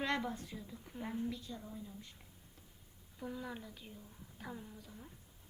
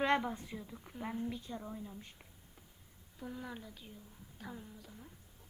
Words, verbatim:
Buraya basıyorduk. Hı. Ben bir kere oynamıştım. Bunlarla diyor. Tamam o zaman.